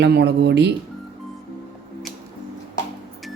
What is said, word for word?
മുളക് പൊടി,